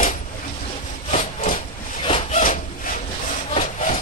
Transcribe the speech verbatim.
(no speech)